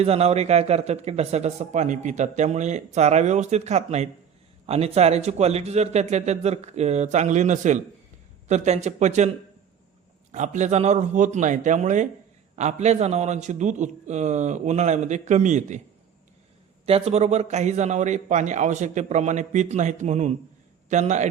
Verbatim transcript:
जनावरे काय करतात की ढसाढसं पाणी पितात, त्यामुळे चारा व्यवस्थित खात नाहीत आणि चाऱ्याची क्वालिटी जर त्यातल्या त्यात जर चांगली नसेल तर त्यांचे पचन आपल्या जनावरांवर होत नाही, त्यामुळे आपल्या जनावरांचे दूध उन्हाळ्यामध्ये कमी येते। त्याचबरोबर काही जनावरे पाणी आवश्यकतेप्रमाणे पित नाहीत, म्हणून त्यांना